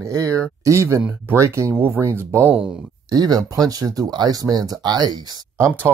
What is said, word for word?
air, even breaking Wolverine's bone, even punching through Iceman's ice. I'm talking